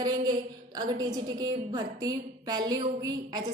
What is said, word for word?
करेंगे। अगर टीजीटी की भर्ती पहले होगी, एच